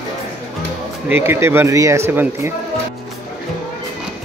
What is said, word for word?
ये किटें बन रही है, ऐसे बनती हैं।